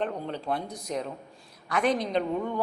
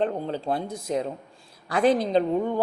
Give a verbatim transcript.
உங்களுக்கு வந்து சேரும். அதை நீங்கள் உள்வா